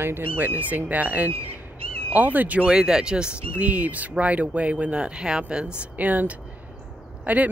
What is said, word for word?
and witnessing that, and all the joy that just leaves right away when that happens. And I didn't